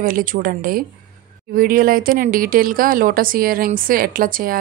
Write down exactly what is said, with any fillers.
వెళ్ళి చూడండి. ఈ వీడియోలో అయితే నేను డీటెయిల్గా లోటస్ ఇయర్ రింగ్స్ ఎట్లా చేయాలి